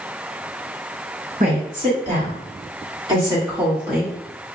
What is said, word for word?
"Wait, sit down," I said coldly.